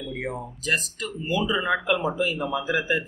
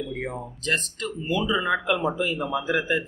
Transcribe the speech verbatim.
முடியும். ஜஸ்ட் மூன்று நாட்கள் மட்டும் இந்த மந்திரத்தை